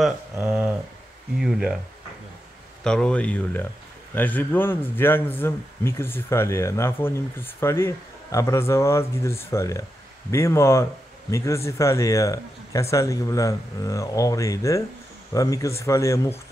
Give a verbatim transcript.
июля. второго июля. Значит, ребенок с диагнозом микроцефалия. На фоне микроцефалии образовалась гидроцефалия. Bemor mikrotsefaliya kasalligi bilan og'riydi va mikrotsefaliya muhti